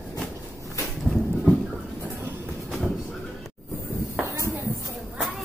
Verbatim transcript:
(no speech)